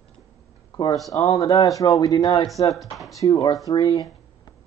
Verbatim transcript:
Of course, on the dice roll, we do not accept two or three.